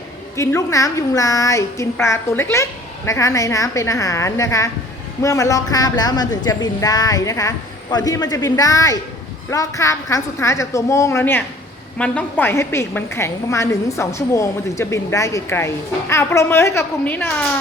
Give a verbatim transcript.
กินลูกน้ำยุงลายกินปลาตัวเล็กๆนะคะในน้ำเป็นอาหารนะคะเมื่อมันลอกคราบแล้วมันถึงจะบินได้นะคะก่อนที่มันจะบินได้ลอกคราบครั้งสุดท้ายจากตัวโม่งแล้วเนี่ยมันต้องปล่อยให้ปีกมันแข็งประมาณหนึ่งถึงสองชั่วโมงมันถึงจะบินได้ไกลๆอ้าวปรบมือให้กับกลุ่มนี้หน่อย